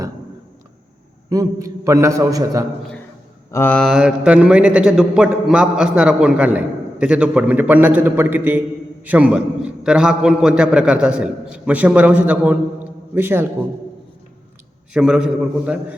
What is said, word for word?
पन्नास अंशाचा. तन्मयने त्याच्या दुप्पट माप असणारा कोण काढला आहे, त्याच्या दुप्पट म्हणजे पन्नासच्या दुप्पट किती, शंभर. तर हा कोण कोणत्या प्रकारचा असेल, मग शंभर अंशाचा कोण, विशाल कोण. शंभर अंशाचा कोण कोणता,